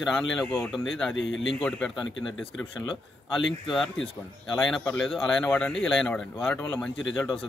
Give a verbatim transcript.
ఆన్లైన్లో ఒకటి ఉంది, అది లింక్ ఒకటి పెడతాను కింద డిస్క్రిప్షన్లో. ఆ లింక్ ద్వారా తీసుకోండి. ఎలా అయినా పర్లేదు, అలా అయినా వాడండి, ఇలా అయినా వాడండి. వాడటం వల్ల మంచి రిజల్ట్ వస్తుంది.